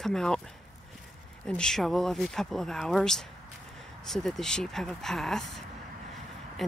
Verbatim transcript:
come out and shovel every couple of hours so that the sheep have a path.